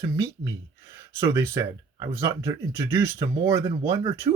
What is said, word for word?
to meet me. So they said, I was not inter- introduced to more than one or two